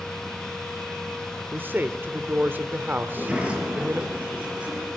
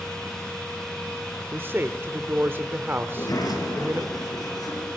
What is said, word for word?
Be safe to the doors of the house, and when